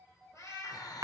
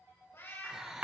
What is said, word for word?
(no speech)